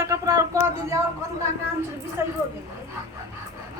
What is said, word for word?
कपड़ा और कह दिया और कतना काम से बिसैरो गेल